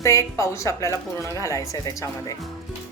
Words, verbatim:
फक्त एक पाऊच आपल्याला पूर्ण घालायचं आहे त्याच्यामध्ये.